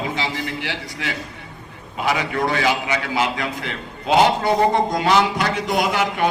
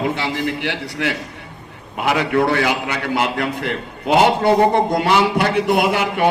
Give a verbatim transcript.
राहुल गांधी ने किया, जिसने भारत जोड़ो यात्रा के माध्यम से बहुत लोगों को गुमान था कि दो हज़ार चौदह